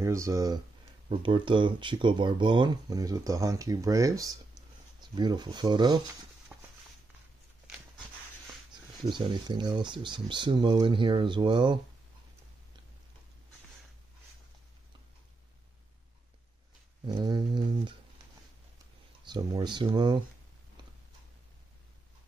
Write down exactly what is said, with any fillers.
Here's uh, Roberto Chico Barbone when he was with the Honky Braves. It's a beautiful photo. Let's see if there's anything else. There's some sumo in here as well. And some more sumo.